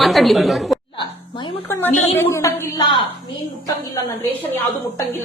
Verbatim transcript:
ಮಾತಾಡ್ಲಿ. ಮೈ ಮುಟ್ಕೊಂಡು ಮಾತಾಡೋದು. ನೀನ್ ಮುಟ್ಟಂಗಿಲ್ಲ, ನೀನ್ ಮುಟ್ಟಂಗಿಲ್ಲ, ನನ್ ರೇಷನ್ ಯಾವ್ದು ಮುಟ್ಟಂಗಿಲ್ಲ.